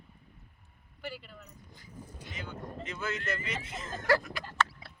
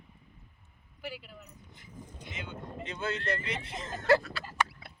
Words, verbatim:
बरं इकडे वळा. हे बघ हे बघितलं मी